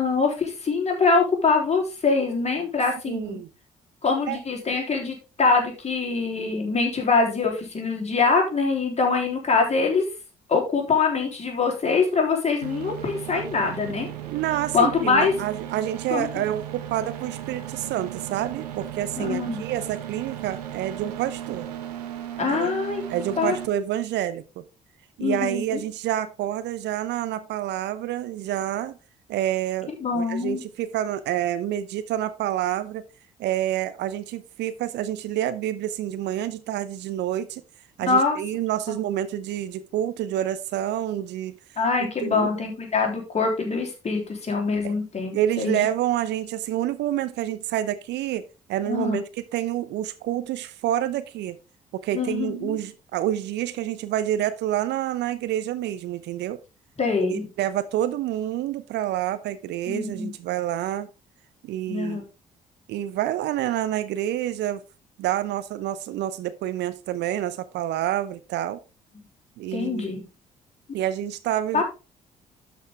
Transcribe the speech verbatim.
uma oficina para ocupar vocês, né? Para assim, como diz, tem aquele ditado que mente vazia, oficina do diabo, né? Então aí no caso eles ocupam a mente de vocês para vocês não pensar em nada, né? Não, assim, Quanto prima, mais. a, a gente é, é ocupada com o Espírito Santo, sabe? Porque assim, Ah, aqui essa clínica é de um pastor, entendeu? ai, É de um top. pastor evangélico. E aí a Uhum, gente já acorda já na, na palavra, já é, que a bom. gente fica, é, medita na palavra, é, a gente fica, a gente lê a Bíblia assim de manhã, de tarde, de noite. A gente Nossa, tem nossos momentos de, de culto, de oração, de ai, que bom. Tem que cuidar do corpo e do espírito, assim, ao mesmo tempo. Eles Sei. levam a gente, assim, o único momento que a gente sai daqui é no Ah, momento que tem o- os cultos fora daqui. Porque aí tem uhum, os, os dias que a gente vai direto lá na, na igreja mesmo, entendeu? E sei. leva todo mundo para lá, para a igreja, a Uhum, gente vai lá e, não, e vai lá, né, na, na igreja, dá nossa, nosso, nosso depoimento também, nossa palavra e tal. E, entendi. e a gente estava Tá.